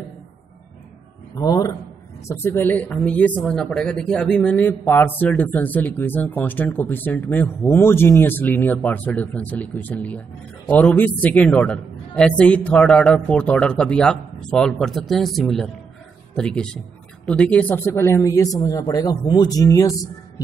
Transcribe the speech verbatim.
और सबसे पहले हमें ये समझना पड़ेगा, देखिए अभी मैंने partial differential equation constant coefficient में homogeneous linear partial differential equation लिया है और वो भी सेकेंड ऑर्डर। ऐसे ही थर्ड ऑर्डर फोर्थ ऑर्डर का भी आप सॉल्व कर सकते हैं सिमिलर तरीके से। तो देखिए सबसे पहले हमें ये समझना पड़ेगा होमोजीनियस